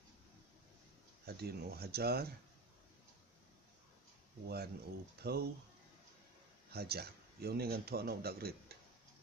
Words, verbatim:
Hadin u hajar, wan u pau hajar. Yang ni ngan tok nak dak red.